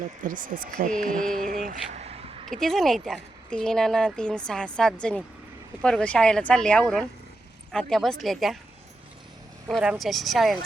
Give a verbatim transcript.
तर सबस्क्राईब किती जण आहे त्या तीन आणि तीन सहा सात जणी पोरग शाळेला चालले आवरून आत्या बसल्या त्या पोर आमच्या शाळेला